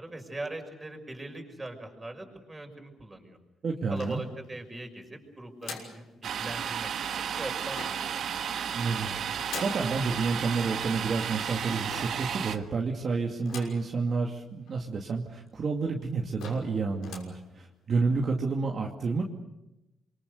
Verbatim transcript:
ve ziyaretçileri belirli güzergahlarda tutma yöntemi kullanıyor. Pekâlâ. Kalabalıkta devreye gezip grupları bilgi bilgilendirmek için bu yoldan gidiyor. Anladım. Zaten bence bu yöntemler ortamı biraz mesafeli hissettirse de rehberlik sayesinde insanlar, nasıl desem, kuralları bir nebze daha iyi anlıyorlar. Gönüllü katılımı arttırmak